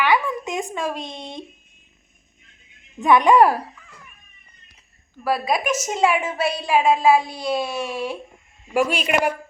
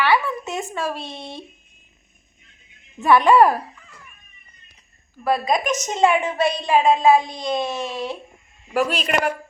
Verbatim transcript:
काय म्हणतेस नवी? झालं? बघा कशी लाडूबाई लाडाला आलीये. बघू इकडे बघ.